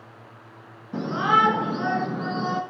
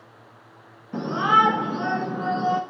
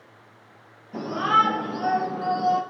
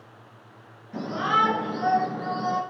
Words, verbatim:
(no speech)